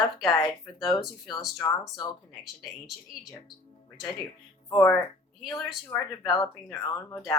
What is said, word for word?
guide for those who feel a strong soul connection to ancient Egypt, which I do. For healers who are developing their own modality